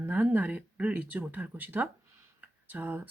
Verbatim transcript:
난 나를 잊지 못할 것이다. 자,